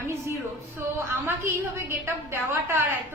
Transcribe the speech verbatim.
আমি zero. So আমাকে এইভাবে গেট আপ দেওয়াটা আর এত